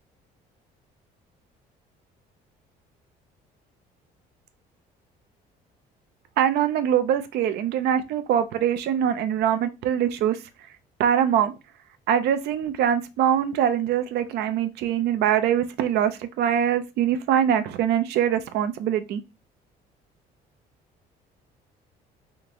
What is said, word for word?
And on the global scale, international cooperation on environmental issues paramount. Addressing transbound challenges like climate change and biodiversity loss requires unified action and shared responsibility.